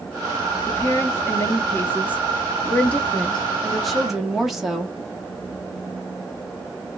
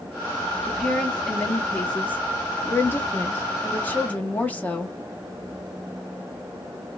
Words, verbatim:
The parents, in many cases, were indifferent, and the children more so.